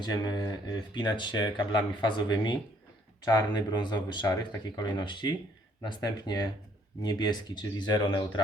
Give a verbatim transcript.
Będziemy wpinać się kablami fazowymi, czarny, brązowy, szary w takiej kolejności. Następnie niebieski, czyli zero neutralny.